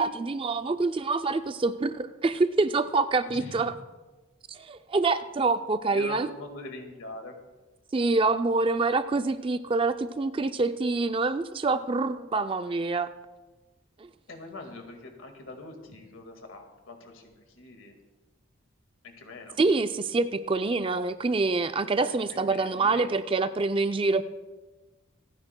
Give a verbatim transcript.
di nuovo, continuavo a fare questo prrr, e dopo ho capito. Ed è troppo carina. Era un modo di rinchiare. Sì, amore, ma era così piccola, era tipo un cricetino, e mi faceva prrr, mamma mia. Eh, ma immagino perché anche da adulti cosa sarà? quattro cinque chili? Anche meno. Sì, sì, sì, è piccolina, e quindi anche adesso mi sta guardando male perché la prendo in giro.